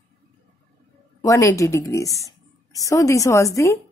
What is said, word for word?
one hundred eighty degrees. So this was the